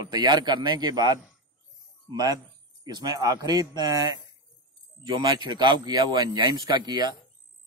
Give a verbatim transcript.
तैयार करने के बाद मैं इसमें आखिरी जो मैं छिड़काव किया वो एंजाइम्स का किया।